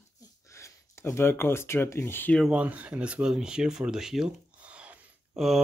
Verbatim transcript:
a Velcro strap in here one and as well in here for the heel. Uh,